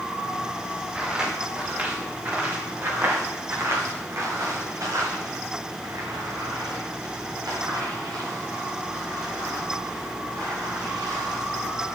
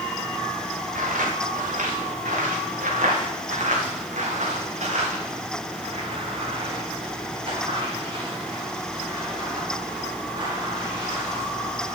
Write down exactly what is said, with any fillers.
(no speech)